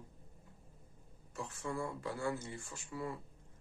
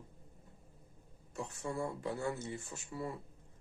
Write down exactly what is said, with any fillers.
Parfum banane, il est franchement